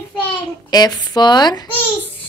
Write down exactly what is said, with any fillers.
Elephant. F for fish.